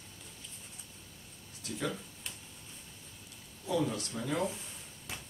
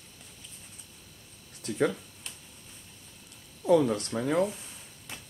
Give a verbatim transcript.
Sticker, Owner's Manual,